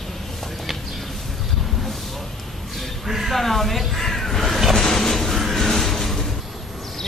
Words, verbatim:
Hızlan Ahmet.